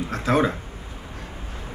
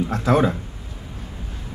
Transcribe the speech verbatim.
Hasta ahora.